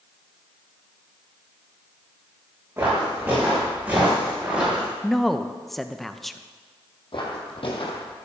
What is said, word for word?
"No," said the Bachelor.